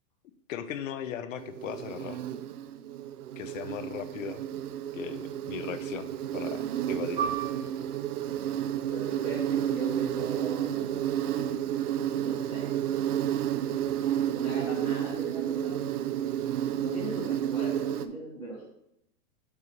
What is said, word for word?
Creo que no hay arma que puedas agarrar que sea más rápida que mi reacción para evadirme. Pues es que yo tengo, no sé, una granada, digamos, ¿no? No tienes superpoderes, eres veloz.